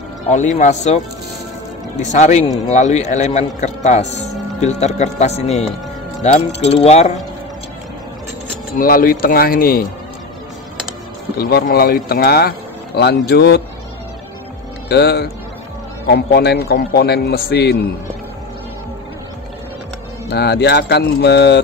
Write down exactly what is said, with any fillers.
oli masuk disaring melalui elemen kertas, filter kertas ini, dan keluar melalui tengah ini, keluar melalui tengah, lanjut ke komponen-komponen mesin. Nah, dia akan